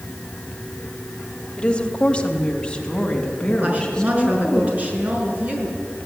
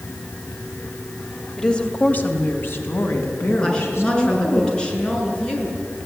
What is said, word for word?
It is of course a mere story, a bare Mas, nós vamos continuar o livro.